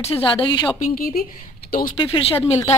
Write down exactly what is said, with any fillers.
से ज़्यादा की शॉपिंग की थी, तो उस पर फिर शायद मिलता